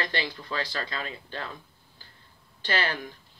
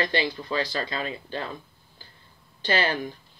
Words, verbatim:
things before I start counting it down. ten,